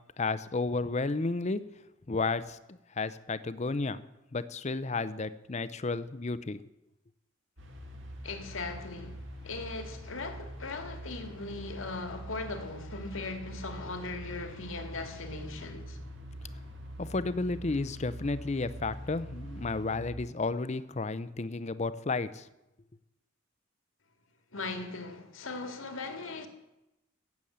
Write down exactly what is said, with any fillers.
as overwhelmingly vast as Patagonia, but still has that natural beauty. Exactly. It's rel- relatively uh, affordable compared to some other European destinations. Affordability is definitely a factor. My wallet is already crying thinking about flights. Mine too. So Slovenia is